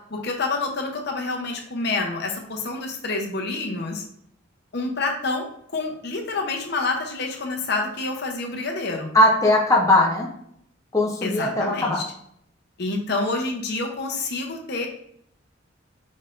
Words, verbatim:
Porque eu estava notando que eu estava realmente comendo essa porção dos três bolinhos, um pratão com literalmente uma lata de leite condensado que eu fazia o brigadeiro. Até acabar, né? Consumir até acabar. E então, hoje em dia, eu consigo ter